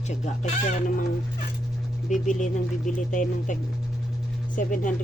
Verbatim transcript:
Tiyaga kasi namang bibili ng bibili tayo ng tag seven hundred